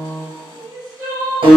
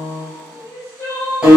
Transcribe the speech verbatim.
(no speech)